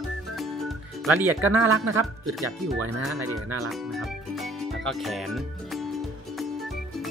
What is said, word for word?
รายละเอียดก็น่ารักนะครับอึดจับที่หัวนะฮะรายละเอียดน่ารักนะครับแล้วก็แขน